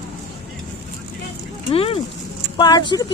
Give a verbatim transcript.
Hum, partilha